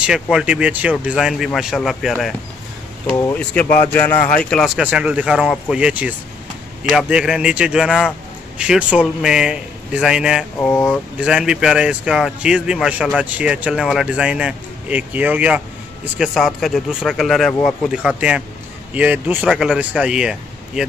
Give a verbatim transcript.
अच्छी है, क्वालिटी भी अच्छी है और डिज़ाइन भी माशाल्लाह प्यारा है। तो इसके बाद जो है ना हाई क्लास का सैंडल दिखा रहा हूँ आपको। ये चीज़ ये आप देख रहे हैं, नीचे जो है ना शीट सोल में डिज़ाइन है और डिज़ाइन भी प्यारा है इसका, चीज़ भी माशाल्लाह अच्छी है, चलने वाला डिज़ाइन है। एक ये हो गया। इसके साथ का जो दूसरा कलर है वो आपको दिखाते हैं। ये दूसरा कलर इसका ये है, ये